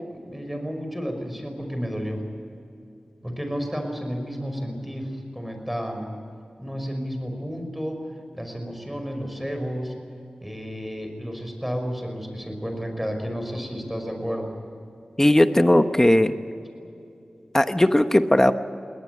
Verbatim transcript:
me llamó mucho la atención porque me dolió, porque no estamos en el mismo sentir, comentaba, no es el mismo punto, las emociones, los egos, eh, los estados en los que se encuentran cada quien, no sé si estás de acuerdo. Y yo tengo que, ah, yo creo que para